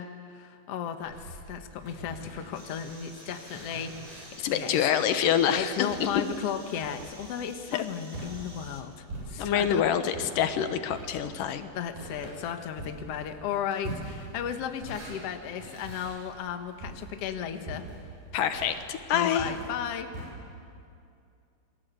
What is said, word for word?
Oh, that's that's got me thirsty for a cocktail, and it's definitely... It's a bit yeah, too early, Fiona. It's not five o'clock yet, although it's somewhere in the world. Somewhere in the world, it's definitely cocktail time. That's it, so I have to have a think about it. All right, it was lovely chatting about this, and I'll um, we'll catch up again later. Perfect. Bye. All right, bye.